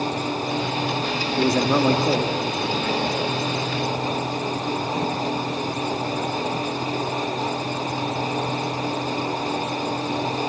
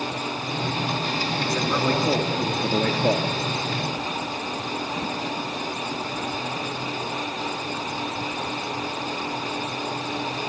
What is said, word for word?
Quindi sembrava il corpo dove è fuori.